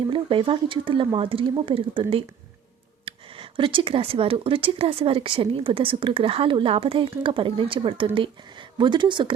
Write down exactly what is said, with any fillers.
వైవాహిక జీవితంలో మాధుర్యము పెరుగుతుంది. వృశ్చిక రాశివారు వృశ్చిక రాశి వారికి శని, బుధ, శుక్ర గ్రహాలు లాభదాయకంగా పరిగణించబడుతుంది. బుధుడు, శుక్ర